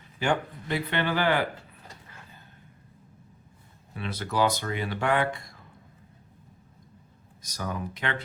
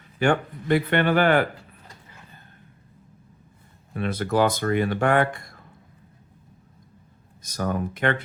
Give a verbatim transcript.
Yep, big fan of that. And there's a glossary in the back. Some character